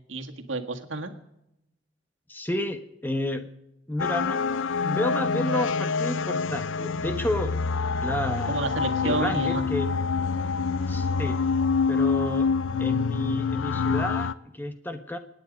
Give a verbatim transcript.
y ese tipo de cosas también? Sí, eh, mira, no, veo más bien los partidos importantes. De hecho, la, como la selección. El que, sí, pero en mi, en mi ciudad, que es Talca,